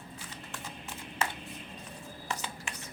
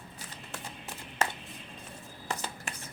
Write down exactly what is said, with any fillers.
(no speech)